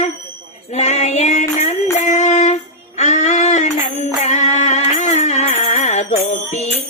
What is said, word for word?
ಮಾಯಾನಂದ Ananda Gopi